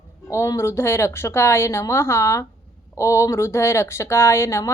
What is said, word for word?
ओम हृदय रक्षकाय नमः. ओम हृदय रक्षकाय नमः.